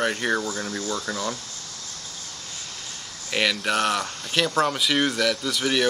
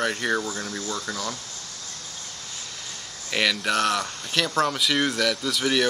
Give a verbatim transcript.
right here we're going to be working on. And uh, I can't promise you that this video